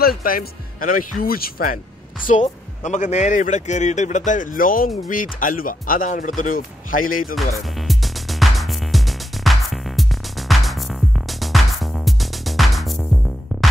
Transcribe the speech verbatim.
times and I'm a huge fan. So, we can see long wheat alwa. That's the highlight of the